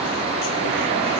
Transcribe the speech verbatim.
(no speech)